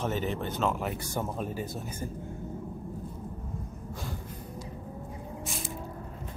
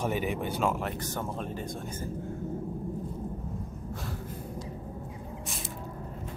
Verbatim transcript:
holiday, but it's not like summer holidays or anything.